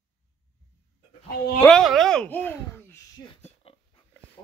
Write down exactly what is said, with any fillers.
How long? Oh, oh. Holy shit.